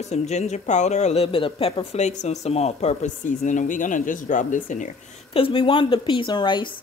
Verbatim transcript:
some ginger powder, a little bit of pepper flakes, and some all-purpose seasoning. And we're going to just drop this in there. Because we want the peas and rice